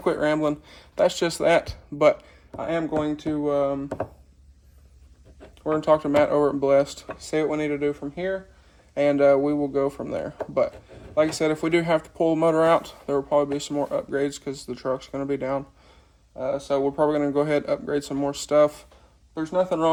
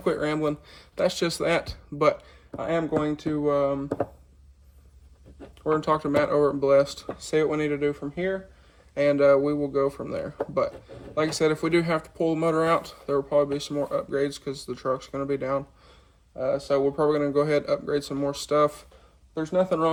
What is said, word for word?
Quit rambling. That's just that. But I am going to, um, we're going to talk to Matt over at Blessed, see what we need to do from here, and uh, we will go from there. But like I said, if we do have to pull the motor out, there will probably be some more upgrades because the truck's going to be down. Uh, so we're probably going to go ahead and upgrade some more stuff. There's nothing wrong.